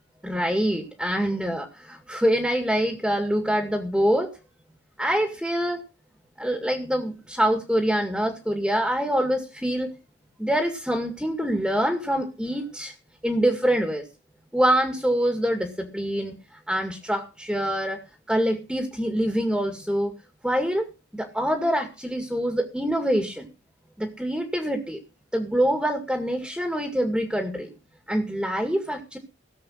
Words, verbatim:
Right. And uh, when I like uh, look at the both, I feel uh, like the South Korea and North Korea, I always feel there is something to learn from each in different ways. One shows the discipline and structure, collective th- living also, while the other actually shows the innovation, the creativity, the global connection with every country, and life actually